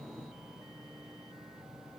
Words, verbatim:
(no speech)